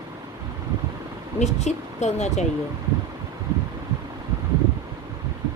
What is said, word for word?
निश्चित करना चाहिए।